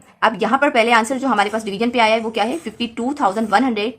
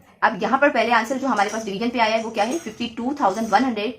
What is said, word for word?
अब यहाँ पर पहले आंसर जो हमारे पास डिवीजन पे आया है वो क्या है, fifty two thousand one hundred